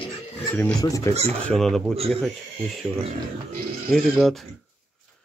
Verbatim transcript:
ремешочка, и все, надо будет ехать еще раз. И, ребят,